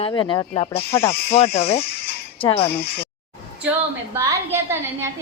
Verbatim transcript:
આવે ને એટલે આપણે ફટાફટ હવે જવાનું છે. જો અમે બહાર ગયા હતા ને ત્યાંથી